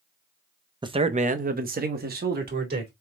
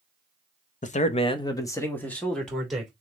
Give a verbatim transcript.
The third man, who had been sitting with his shoulder toward Dick,